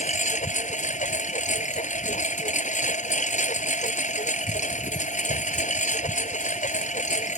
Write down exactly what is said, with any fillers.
(no speech)